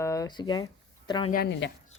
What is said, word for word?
શું કહેવાય ત્રણ જાણ ને લ્યા